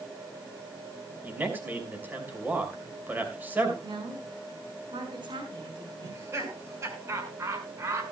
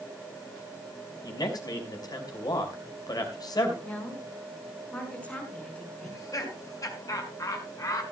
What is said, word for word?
He next made an attempt to walk, but after several... No, Mark, it's happening.